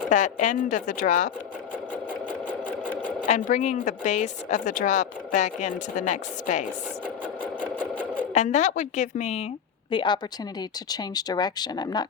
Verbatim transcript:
that end of the drop and bringing the base of the drop back into the next space. And that would give me the opportunity to change direction. I'm not